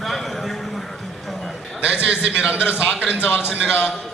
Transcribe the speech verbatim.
దయచేసి మీరందరూ సహకరించవలసిందిగా